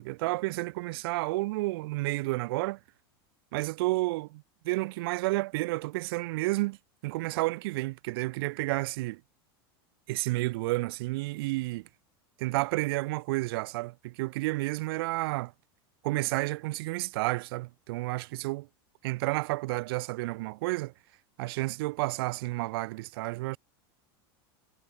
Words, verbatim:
Eu tava pensando em começar ou no, no meio do ano agora, mas eu tô vendo o que mais vale a pena. Eu tô pensando mesmo em começar o ano que vem, porque daí eu queria pegar esse, esse meio do ano, assim, e, e tentar aprender alguma coisa já, sabe? Porque eu queria mesmo era começar e já conseguir um estágio, sabe? Então eu acho que se eu entrar na faculdade já sabendo alguma coisa, a chance de eu passar, assim, numa vaga de estágio